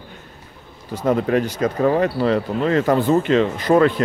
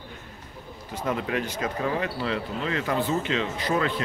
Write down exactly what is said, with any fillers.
То есть надо периодически открывать, но это, ну и там звуки, шорохи.